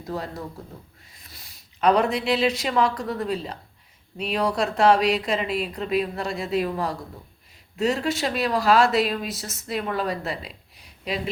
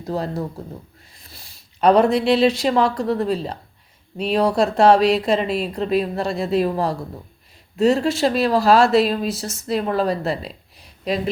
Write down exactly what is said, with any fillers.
എത്തുവാൻ നോക്കുന്നു. അവർ നിന്നെ ലക്ഷ്യമാക്കുന്നതുമില്ല. നീയോ കർത്താവേ കരുണയും കൃപയും നിറഞ്ഞ ദൈവമാകുന്നു. ദീർഘക്ഷമയും മഹാദയവും വിശ്വസ്തയുമുള്ളവൻ തന്നെ. എങ്കിൽ